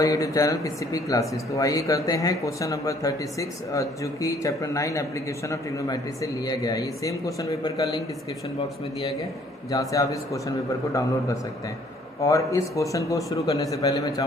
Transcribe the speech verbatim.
YouTube channel PCP classes. तो आइए करते हैं क्वेश्चन नंबर थर्टी सिक्स जो कि chapter nine application of trigonometry से लिया गया है। ये सेम क्वेश्चन पेपर का लिंक डिस्क्रिप्शन बॉक्स में दिया गया है, जहाँ से आप इस क्वेश्चन पेपर को डाउनलोड कर सकते हैं। और इस क्वेश्चन को शुरू करने से पहले मैं